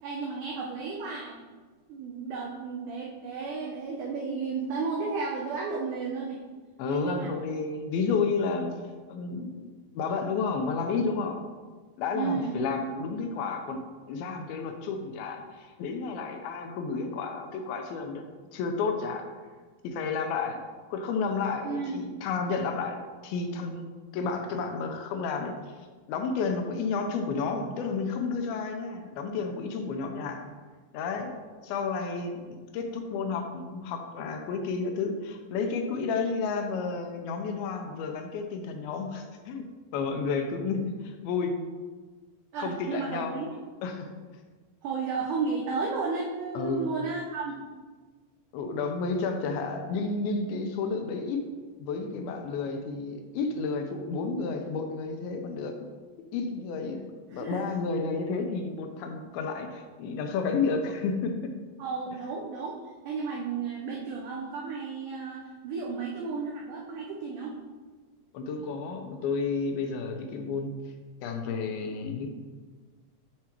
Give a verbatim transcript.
Đây nhưng mà nghe hợp lý quá. Đợt để để để chuẩn bị tới môn tiếp theo thì tôi áp dụng liền luôn này. Ừ, thì ví dụ như là bà bận đúng không, mà làm ít đúng không, đã làm thì phải làm đúng kết quả, còn ra một cái luật chung chả đến ngày lại ai không được kết quả, kết quả chưa chưa tốt chả thì phải làm lại, còn không làm lại thì thằng làm nhận làm lại thì thằng cái bạn cái bạn mà không làm ấy đóng tiền vào quỹ nhóm chung của nhóm, tức là mình không đưa cho ai nhé, đóng tiền vào quỹ chung của nhóm nhà đấy, sau này kết thúc môn học hoặc là cuối kỳ nữa thứ lấy cái quỹ đấy ra mà nhóm liên hoan, vừa gắn kết tinh thần nhóm và mọi người cũng vui, không À, tính nhưng lại mà đồng ý. nhau. Hồi giờ không nghĩ tới luôn á, Ừ, luôn á không. ừ, đóng mấy trăm chẳng hạn, nhưng nhưng cái số lượng đấy ít, với những cái bạn lười thì ít lười, phụ bốn người một người như thế còn được, ít người và ba người lười như thế thì một thằng còn lại thì làm sao gánh được. Ồ đúng đúng. Ê, nhưng mà à, bên trường ông có hay à, ví dụ mấy cái môn học á có hay thuyết trình không? Còn tôi có, tôi bây giờ cái cái môn càng về